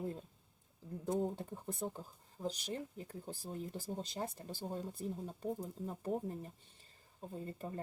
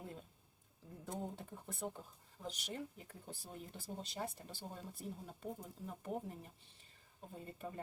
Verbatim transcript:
до таких високих вершин, якихось своїх, до свого щастя, до свого емоційного наповнення ви відправляєте.